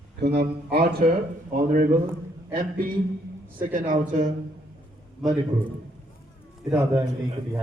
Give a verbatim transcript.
Khungam Arthur, Honorable M P, Second Outer, Manipur.